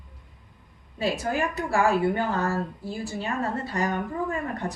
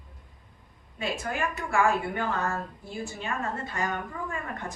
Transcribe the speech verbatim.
네, 저희 학교가 유명한 이유 중에 하나는 다양한 프로그램을 가지고